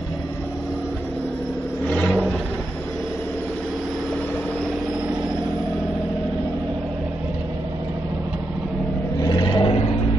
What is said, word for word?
(no speech)